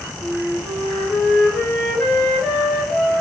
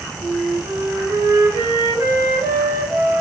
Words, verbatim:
(no speech)